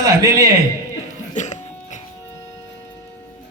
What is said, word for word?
झालेली आहे.